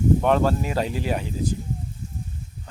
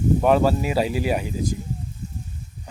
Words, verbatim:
बाळबांधणी राहिलेली आहे त्याची.